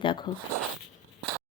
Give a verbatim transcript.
দেখো